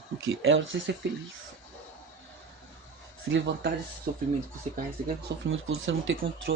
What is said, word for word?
O que? É você ser feliz. Se levantar desse sofrimento que você carrega, esse sofrimento que você não tem controle.